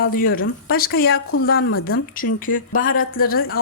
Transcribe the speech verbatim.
alıyorum. Başka yağ kullanmadım. Çünkü baharatları